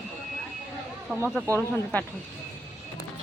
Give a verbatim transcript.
ସମସ୍ତେ ପଢ଼ୁଛନ୍ତି ପାଠ।